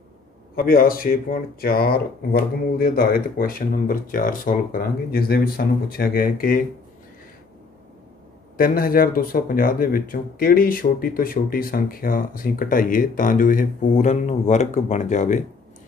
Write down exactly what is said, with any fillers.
ਅਭਿਆਸ ਛੇ ਪੁਆਇੰਟ ਚਾਰ ਵਰਗਮੂਲ ਦੇ ਆਧਾਰਿਤ ਕੁਐਸਚਨ ਨੰਬਰ ਚਾਰ ਸੋਲਵ ਕਰਾਂਗੇ, ਜਿਸ ਦੇ ਵਿੱਚ ਸਾਨੂੰ ਪੁੱਛਿਆ ਗਿਆ ਹੈ ਕਿ ਤਿੰਨ ਹਜ਼ਾਰ ਦੋ ਸੌ ਪੰਜਾਹ ਦੇ ਵਿੱਚੋਂ ਕਿਹੜੀ ਛੋਟੀ ਤੋਂ ਛੋਟੀ ਸੰਖਿਆ ਅਸੀਂ ਘਟਾਈਏ ਤਾਂ ਜੋ ਇਹ ਪੂਰਨ ਵਰਗ ਬਣ ਜਾਵੇ।